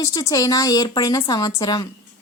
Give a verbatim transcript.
Communist China ఏర్పడిన సంవత్సరం.